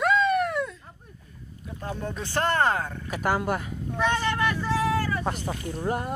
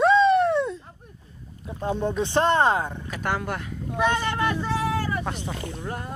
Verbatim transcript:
Ketambah besar. Ketambah. Astagfirullah.